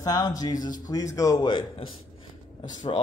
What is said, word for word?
Found Jesus, please go away. That's, that's for all.